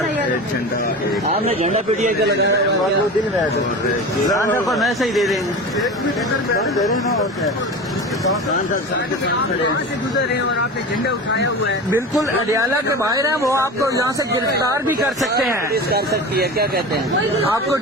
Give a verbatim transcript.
झंडा आपने झंडा पीटीआई का लगाया हुआ है दिन में देखो मैं सही दे देंगे दे रहे ना और क्या गुजर रहे हैं और आपने झंडा उठाया हुआ है। बिल्कुल अडियाला के बाहर है वो आपको यहाँ से गिरफ्तार भी कर सकते हैं कर सकती है क्या कहते हैं आपको